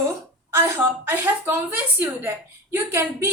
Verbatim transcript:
I hope I have convinced you that you can be